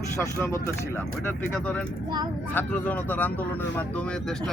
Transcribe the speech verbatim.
শাসনের মধ্যে ছিলাম, ওইটার থেকে ধরেন ছাত্র জনতার আন্দোলনের মাধ্যমে দেশটা